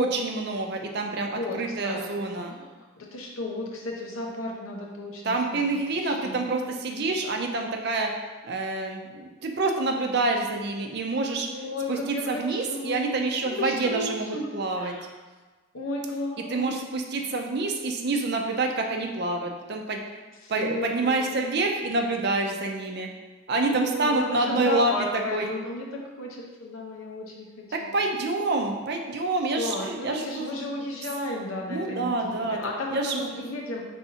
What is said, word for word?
очень много, и там прям О, открытая кстати. зона. Да ты что, вот, кстати, в зоопарк надо точно Там сходить. пингвинов, ты там просто сидишь, они там такая, э, ты просто наблюдаешь за ними и можешь Ой, как я спуститься вниз, и они там еще в воде даже могут хочу. плавать. Ой, И ты можешь класс. спуститься вниз и снизу наблюдать, как они плавают. Потом под- по- Супер. поднимаешься вверх и наблюдаешь за ними. Они там станут на одной лапе Зоопарк такой. пойду, но мне так хочется, да, я очень хочу. Так пойдем, пойдем, я ж, Ой, я ж, мы же уезжаем, да, на ну этой да, неделе. А да, там я мы ж тоже приедем.